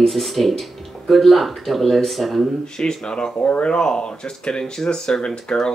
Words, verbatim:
estate. Good luck, double oh seven. She's not a whore at all. Just kidding, she's a servant girl.